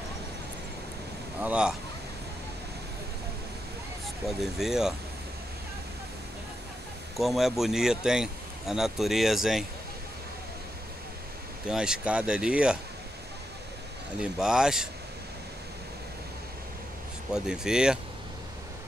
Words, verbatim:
Olha lá. Vocês podem ver, ó. Como é bonito, hein? A natureza, hein? Tem uma escada ali, ó. Ali embaixo. Vocês podem ver.